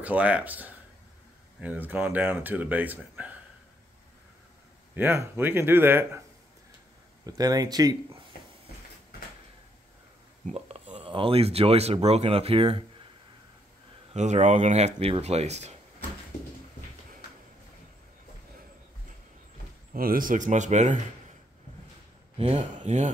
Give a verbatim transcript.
collapsed and has gone down into the basement. Yeah, we can do that, but that ain't cheap. All these joists are broken up here. Those are all going to have to be replaced. Oh, this looks much better. Yeah, yeah.